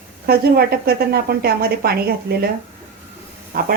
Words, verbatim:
खजूर वाटप करताना आपण त्यामध्ये पाणी घातलेलं. आपण